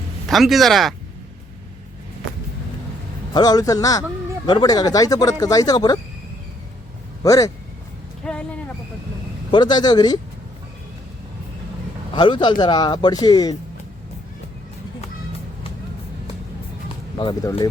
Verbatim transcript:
थांब की जरा, हळूहळू चल ना, गडबड आहे का? जायचं परत का? जायचं का परत? बरे परत जायचं का घरी? हळू चाल जरा, पडशील. बघा मित्रांनो